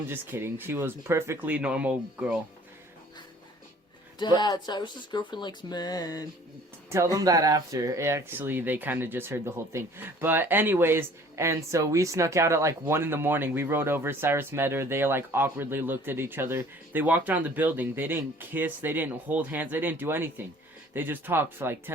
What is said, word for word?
I'm just kidding. She was perfectly normal girl. Dad, but, Cyrus's girlfriend likes men. Tell them that after. Actually, they kind of just heard the whole thing. But anyways, and so we snuck out at like one in the morning. We rode over. Cyrus met her. They like awkwardly looked at each other. They walked around the building. They didn't kiss. They didn't hold hands. They didn't do anything. They just talked for like ten